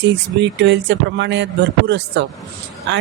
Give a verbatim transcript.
Six बी ट्वेल्वचं प्रमाण यात भरपूर असतं.